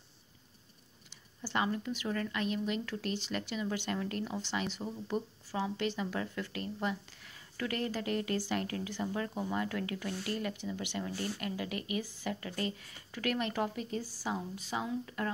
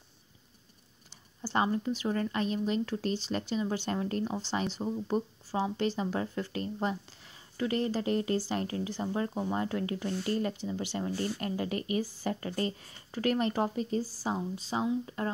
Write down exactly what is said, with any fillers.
Assalamu alaikum student, I am going to teach lecture number seventeen of science book from page number fifty-one. Today the date is nineteenth December, twenty twenty, lecture number seventeen, and the day is Saturday. Today my topic is sound. Sound around